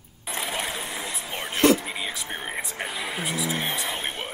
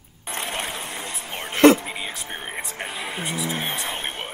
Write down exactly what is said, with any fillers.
By the world's largest media experience at Universal Studios Hollywood.